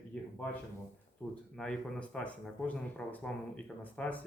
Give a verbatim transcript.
їх бачимо тут на іконостасі, на кожному православному іконостасі.